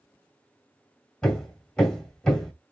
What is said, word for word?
(no speech)